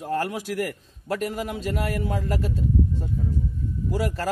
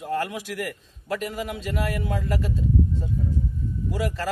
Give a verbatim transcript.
Almost ಇದೆ. But ಏನಂದ್ರೆ ನಮ್ಮ ಜನ ಏನು ಮಾಡ್ಲಕತ್ತಾರೆ ಸರ್, ಪೂರ ಖರಾಬ್